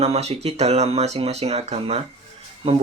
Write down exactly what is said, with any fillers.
nama suci dalam masing-masing agama,